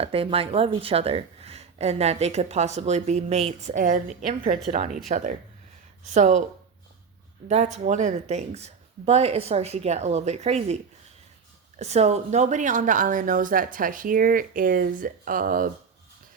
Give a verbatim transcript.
that they might love each other and that they could possibly be mates and imprinted on each other. So that's one of the things. But it starts to get a little bit crazy. So nobody on the island knows that Tahir is uh,